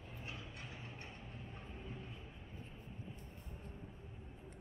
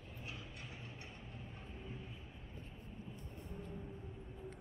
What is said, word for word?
(no speech)